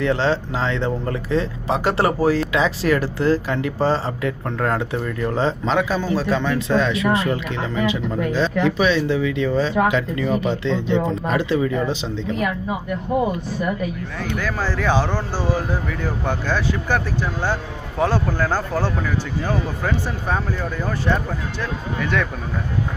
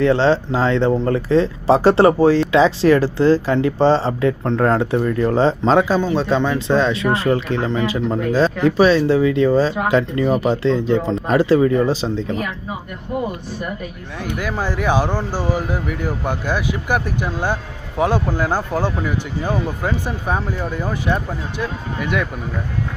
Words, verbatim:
தெரியல. நான் இதை உங்களுக்கு பக்கத்தில் போய் டாக்ஸி எடுத்து கண்டிப்பாக அப்டேட் பண்ணுறேன் அடுத்த வீடியோவில். மறக்காமல் உங்கள் கமெண்ட்ஸை ஆஸ் யூஷுவல் கீழே மென்ஷன் பண்ணுங்கள். இப்போ இந்த வீடியோவை கண்டினியூவாக பார்த்து என்ஜாய் பண்ணுங்க. அடுத்த வீடியோவில் சந்திக்கலாம். இதே மாதிரி அரௌண்ட் த வேர்ல்டு வீடியோ பார்க்க ஷிப் கார்த்திக் சேனலை ஃபாலோ பண்ணலைன்னா ஃபாலோ பண்ணி வச்சுக்கோங்க. உங்கள் ஃப்ரெண்ட்ஸ் அண்ட் ஃபேமிலியோடையும் ஷேர் பண்ணி வச்சு என்ஜாய் பண்ணுங்கள்.